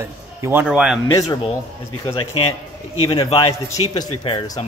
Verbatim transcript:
You wonder why I'm miserable is because I can't even advise the cheapest repair to someone.